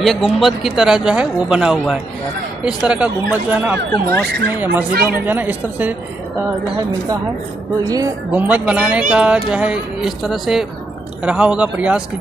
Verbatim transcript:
ये गुम्बद की तरह जो है वो बना हुआ है। इस तरह का गुम्बद जो है ना आपको मॉस्क में या मस्जिदों में जो है ना इस तरह से जो है मिलता है। तो ये गुम्बद बनाने का जो है इस तरह से रहा होगा प्रयास की